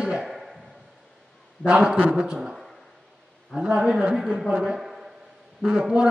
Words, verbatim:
தாவத் கொடுக்க சொன்னாங்க. அல்லாவே நபி இருப்பாங்க. நீங்க போற